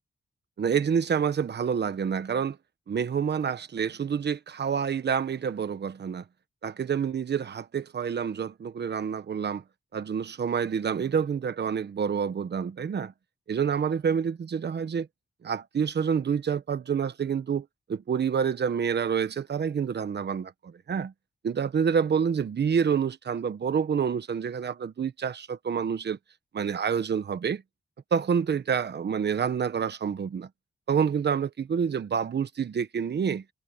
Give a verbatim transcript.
না এই জিনিসটা আমার কাছে ভালো লাগে না। কারণ মেহমান আসলে শুধু যে খাওয়াইলাম এটা বড় কথা না। তাকে যে আমি নিজের হাতে খাওয়াইলাম, যত্ন করে রান্না করলাম, তার জন্য সময় দিলাম, এটাও কিন্তু একটা অনেক বড় অবদান, তাই না? এজন্য আমাদের ফ্যামিলিতে যেটা হয় যে আত্মীয়স্বজন দুই, চার, পাঁচ জন আসলে কিন্তু ওই পরিবারের যা মেয়েরা রয়েছে তারাই কিন্তু রান্না-বান্না করে, হ্যাঁ? কিন্তু আপনি যেটা বললেন যে বিয়ের অনুষ্ঠান বা বড় কোনো অনুষ্ঠান যেখানে আপনার দুই চার শত মানুষের মানে আয়োজন হবে, তখন তো এটা মানে রান্না করা সম্ভব না। তখন কিন্তু আমরা কি করি যে বাবুর্চি ডেকে নিয়ে